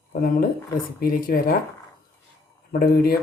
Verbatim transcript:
അപ്പോൾ നമ്മൾ റെസിപ്പിയിലേക്ക് വരാം. നമ്മുടെ വീഡിയോ